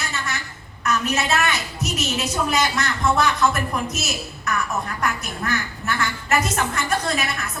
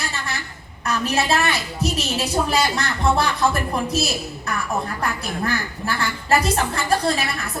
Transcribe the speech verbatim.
นะคะมีรายได้ที่ดีในช่วงแรกมากเพราะว่าเขาเป็นคนที่ออกหาปลาเก่งมากนะคะและที่สำคัญก็คือในมหาส